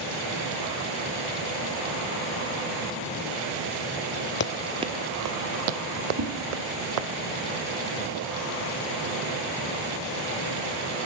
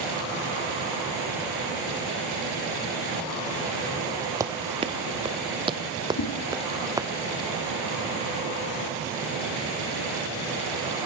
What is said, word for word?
(no speech)